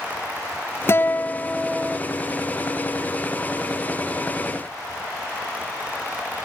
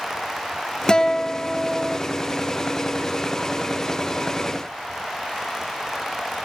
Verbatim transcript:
(no speech)